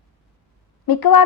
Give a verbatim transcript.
മിക്കവാറും